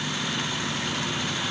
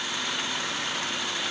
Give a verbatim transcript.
(no speech)